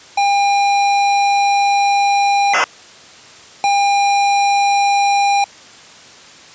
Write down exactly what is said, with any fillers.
(no speech)